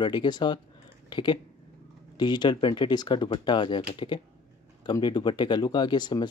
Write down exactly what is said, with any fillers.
Ready के साथ, ठीक है। डिजिटल प्रिंटेड इसका दुपट्टा आ जाएगा, ठीक है। कंप्लीट दुपट्टे का लुक आ गया। समझ